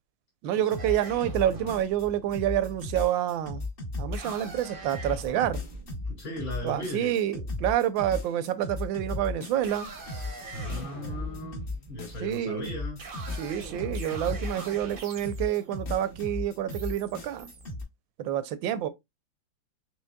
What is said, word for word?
No, yo creo que ella no, y que la última vez yo hablé con ella había renunciado a, a ¿cómo se llama la empresa? Hasta Trasegar. Sí, la de pa, sí, claro, pa, con esa plata fue que vino para Venezuela. Ah, yo eso sí, no sabía. Sí, sí, yo la última vez que yo hablé con él que cuando estaba aquí, acuérdate que él vino para acá, pero hace tiempo.